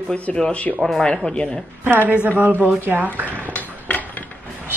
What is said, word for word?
pojď si do další online hodiny. Právě zavolal volťák.